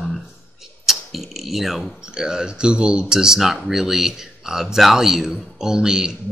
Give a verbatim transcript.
um, you know, uh, Google does not really uh, value only